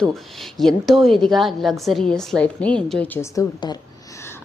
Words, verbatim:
ఎంతో ఇదిగా లగ్జరియస్ లైఫ్ని ఎంజాయ్ చేస్తూ ఉంటారు.